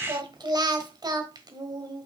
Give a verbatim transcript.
The glass cup.